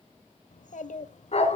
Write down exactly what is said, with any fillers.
Aduh.